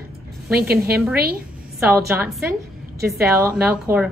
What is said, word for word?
Lincoln Hembry, Saul Johnson, Giselle Melchor